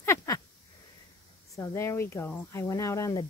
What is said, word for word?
So there we go. I went out on the